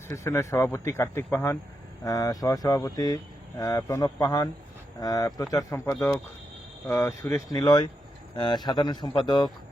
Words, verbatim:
অ্যাসোসিয়েশনের সভাপতি কার্তিক পাহান, সহসভাপতি প্রণব পাহান, প্রচার সম্পাদক সুরেশ নিলয়, সাধারণ সম্পাদক